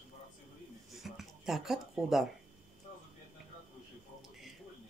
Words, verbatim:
Так, откуда?